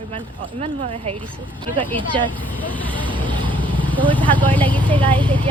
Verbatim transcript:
ইমান ইমান মই হেৰি দিছোঁ কি কয় ইজ্জত বহুত ভাগৰ লাগিছে গাইজ এতিয়া